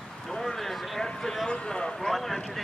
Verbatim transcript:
Northern Espinosa, rolling